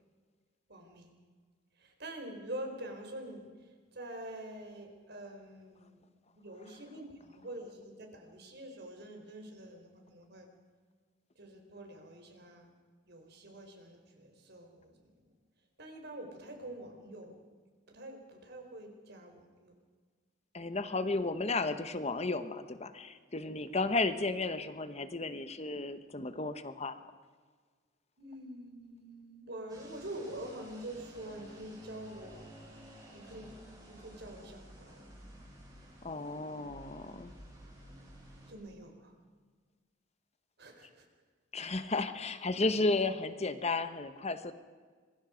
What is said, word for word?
亡命。但是你说，比方说你在嗯游戏论坛，或者是你在打游戏的时候认认识的人的话，可能会就是多聊一下游戏或者喜欢的角色或者怎么样。但一般我不太跟网友，不太不太会加网友。哎，那好比我们两个就是网友嘛，对吧？就是你刚开始见面的时候，你还记得你是怎么跟我说话的？嗯，我如果是我的话，你就说你可以教我，你可以你可以教我小孩。哦，就没有了。还真是很简单、很快速